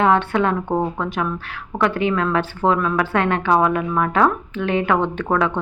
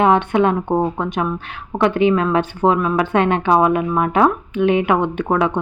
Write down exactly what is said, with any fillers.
Parcel అనుకో కొంచెం ఒక త్రీ మెంబర్స్ ఫోర్ మెంబర్స్ అయినా కావాలన్నమాట. లేట్ అవుద్ది కూడా.